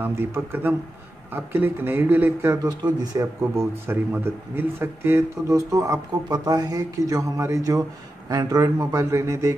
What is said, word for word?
नाम दीपक कदम आपके लिए एक नई वीडियो लेकर आया दोस्तों, जिसे आपको बहुत सारी मदद मिल सकती है। तो दोस्तों आपको पता है कि जो हमारे जो एंड्रॉयड मोबाइल रहने दे